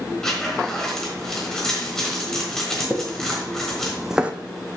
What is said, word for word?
(no speech)